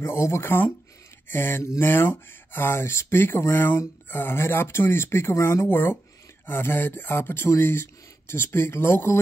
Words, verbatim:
to overcome. And now I speak around, uh, I've had opportunities to speak around the world. I've had opportunities to speak locally.